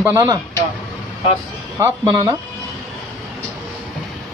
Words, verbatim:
Banana? Uh, half. Half banana?